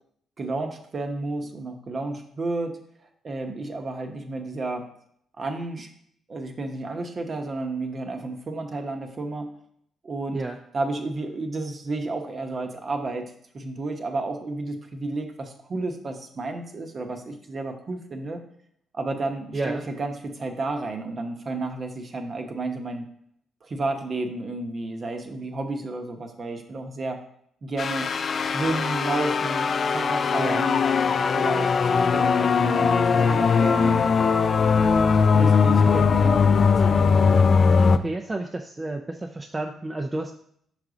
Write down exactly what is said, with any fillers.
gelauncht werden muss und auch gelauncht wird, ähm, ich aber halt nicht mehr dieser Anst also ich bin jetzt nicht Angestellter, sondern mir gehören einfach nur Firmenanteile an der Firma und Ja. da habe ich irgendwie das sehe ich auch eher so als Arbeit zwischendurch, aber auch irgendwie das Privileg, was cool ist, was meins ist oder was ich selber cool finde, aber dann stecke ich Ja. ja ganz viel Zeit da rein und dann vernachlässige ich dann allgemein so mein Privatleben irgendwie, sei es irgendwie Hobbys oder so was, weil ich bin auch sehr gerne schwimmen, laufen, Ja. Fahrrad fahren weiß ich nicht, irgendwie so. Okay, jetzt habe ich das, äh, besser verstanden. Also, du hast